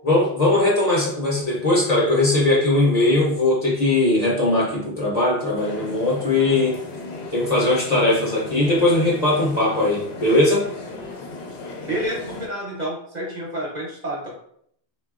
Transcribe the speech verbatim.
Vamos, vamos retomar essa conversa depois, cara, que eu recebi aqui um e-mail, vou ter que retomar aqui pro trabalho, trabalho remoto e tenho que fazer umas tarefas aqui e depois a gente bate um papo aí, beleza? Beleza, combinado então. Certinho, cara. Depois a gente fala, então.